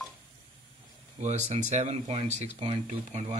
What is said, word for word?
version seven point six point two point one